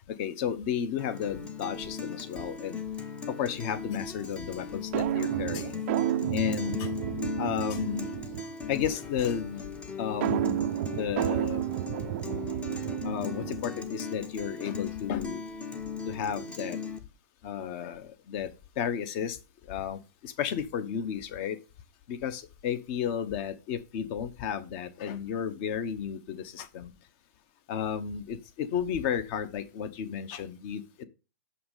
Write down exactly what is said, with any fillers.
Okay, so they do have the dodge system as well, and of course you have to master the, the weapons that they're carrying. And um, I guess the um, the uh, what's important is that you're able to to have that uh, that parry assist, uh, especially for newbies, right? Because I feel that if you don't have that and you're very new to the system, um, it's it will be very hard. Like what you mentioned, you it